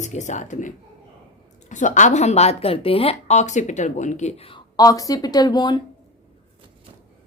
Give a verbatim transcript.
के साथ में। सो so, अब हम बात करते हैं ऑक्सीपिटल बोन की। Occipital bone